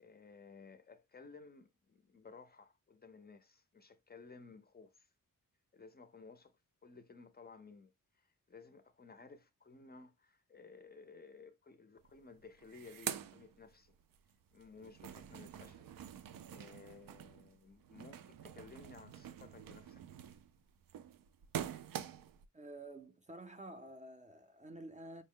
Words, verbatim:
آه، أتكلم براحة قدام الناس، مش أتكلم بخوف. لازم أكون واثق في كل كلمة طالعة مني. لازم أكون عارف قيمة آه، قي- القيمة الداخلية ليا، قيمة نفسي، ومش بخاف من الفشل. آه، ممكن تكلمني عن ثقتك بنفسك؟ آه، بصراحة آه، أنا الآن